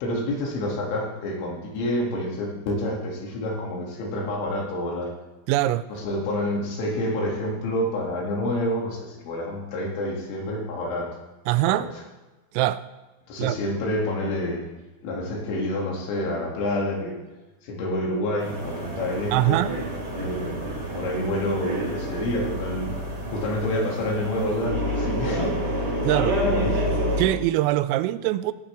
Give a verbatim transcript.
Pero viste si lo sacás eh, con tiempo y en fechas específicas, como que siempre es más barato volar. Claro, No sé, ponen, sé que por ejemplo para Año Nuevo, no sé, si vuelas un treinta de diciembre es más barato. Ponele. ajá, claro, Entonces claro. siempre ponele las veces que he ido, no sé, a la playa, que siempre voy a Uruguay, a Punta del Este, Ajá, que eh, por ahí vuelo eh, ese día, total, justamente voy a pasar Año Nuevo allá y sí. claro. Che, ¿y los alojamientos en Punta